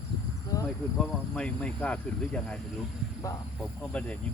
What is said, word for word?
ไม่ขึ้นเพราะว่าไม่ไม่กล้าขึ้นหรือยังไงไม่รู้ผมก็ไม่ได้